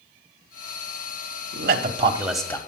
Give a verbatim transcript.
Let the populace go.